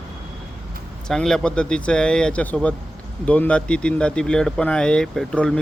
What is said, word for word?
चांगल्या पद्धतीचं आहे. याच्यासोबत दोन दाती तीन दाती ब्लेड पण आहे. पेट्रोल